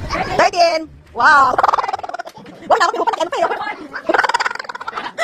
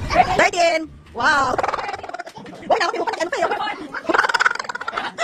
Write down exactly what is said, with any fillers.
Thirteen. Wow. Wala, ako pinupalik. Ano kayo?